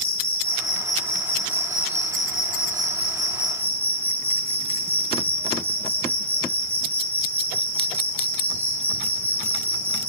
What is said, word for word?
(no speech)